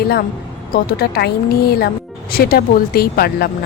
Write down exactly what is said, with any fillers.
এলাম, কতটা টাইম নিয়ে এলাম সেটা বলতেই পারলাম না।